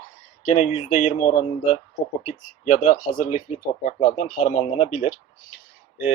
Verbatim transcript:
Gene yüzde yirmi oranında kokopit ya da hazır lifli topraklardan harmanlanabilir.